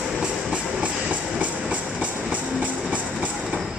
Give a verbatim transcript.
(no speech)